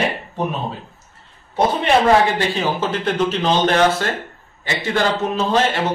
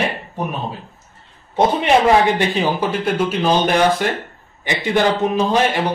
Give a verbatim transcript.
পূর্ণ হবে। প্রথমে আমরা আগে দেখি অঙ্কটিতে দুটি নল দেওয়া আছে, একটি দ্বারা পূর্ণ হয় এবং